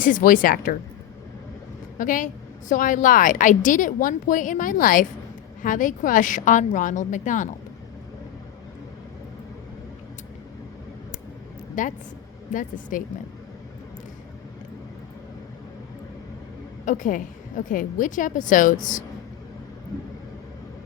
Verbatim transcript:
his voice actor. Okay? So I lied. I did at one point in my life have a crush on Ronald McDonald. That's that's a statement. Okay, okay. Which episodes